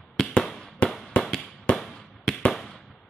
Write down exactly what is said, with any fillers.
(no speech)